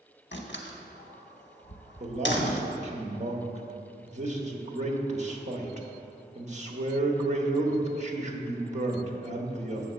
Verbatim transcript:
For that which you mark, this is great despite, and swear a great oath she should be burnt and the other.